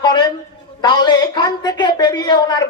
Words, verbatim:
করেন তাহলে এখান থেকে বেরিয়ে ওনার